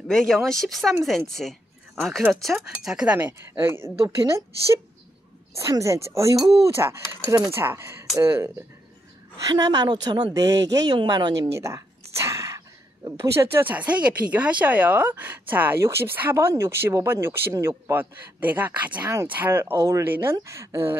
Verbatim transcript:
외경은 십삼 센티미터. 아, 그렇죠? 자, 그 다음에 높이는 십삼 센티미터. 어이구, 자, 그러면 자, 어, 하나 만 오천 원, 네 개 육만 원입니다. 자, 보셨죠? 자, 세 개 비교하셔요. 자, 육십사 번, 육십오 번, 육십육 번. 내가 가장 잘 어울리는 어,